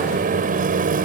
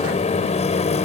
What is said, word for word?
(no speech)